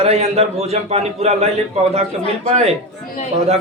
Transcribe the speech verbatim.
अंदर भोजन पानी पूरा ले ले, पौधा के मिल पाए, पौधा